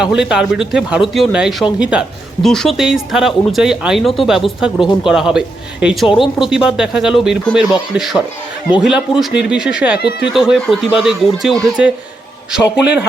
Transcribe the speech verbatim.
তাহলে তার বিরুদ্ধে ভারতীয় ন্যায় সংহিতার দুশো তেইশ ধারা অনুযায়ী আইনত ব্যবস্থা গ্রহণ করা হবে। এই চরম প্রতিবাদ দেখা গেল বীরভূমের বক্রেশ্বরে। মহিলা পুরুষ নির্বিশেষে একত্রিত হয়ে প্রতিবাদে গর্জে উঠেছে সকলের